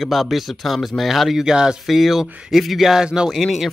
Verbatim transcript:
about Bishop Thomas, man. How do you guys feel? If you guys know any information